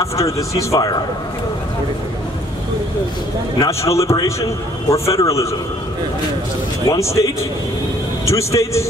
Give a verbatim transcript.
After the ceasefire, national liberation or federalism? One state? Two states?